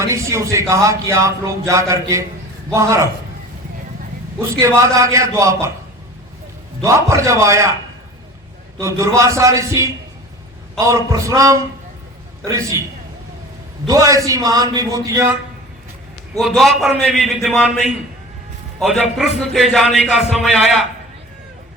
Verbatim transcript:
मनीषियों से कहा कि आप लोग जा करके वहां रहो। उसके बाद आ गया द्वापर। द्वापर जब आया तो दुर्वासा ऋषि और परशुराम ऋषि दो ऐसी महान विभूतियां वो द्वापर में भी विद्यमान नहीं, और जब कृष्ण के जाने का समय आया